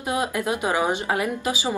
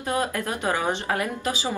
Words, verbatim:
το, εδώ το ροζ, αλλά είναι τόσο